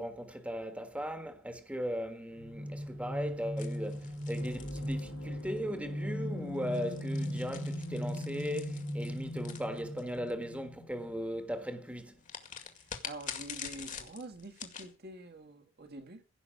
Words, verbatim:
rencontrer ta, ta femme? Est-ce que, euh, est-ce que pareil, tu as eu, t'as eu des petites difficultés au début ou euh, est-ce que direct tu t'es lancé et limite vous parliez espagnol à la maison pour que vous t'apprennes plus vite? Alors, j'ai eu des grosses difficultés au, au début.